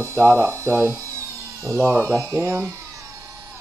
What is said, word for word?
start up. So we'll lower it back down.